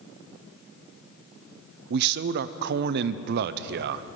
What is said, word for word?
We sowed our corn and blood here.